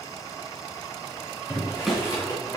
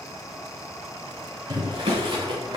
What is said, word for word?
(no speech)